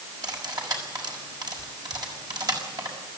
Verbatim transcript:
(no speech)